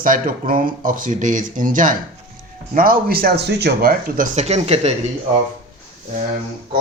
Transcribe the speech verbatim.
cytochrome oxidase enzyme. Now we shall switch over to the second category of um,